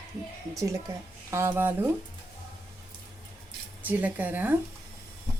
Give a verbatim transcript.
జీలకర్ర, ఆవాలు, జీలకర్ర,